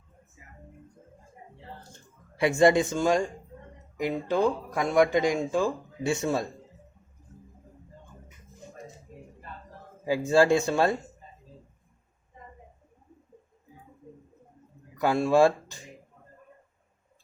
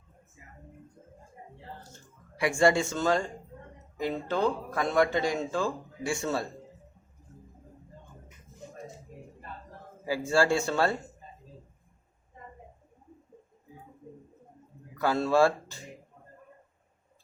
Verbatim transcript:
hexadecimal into converted into decimal. Hexadecimal convert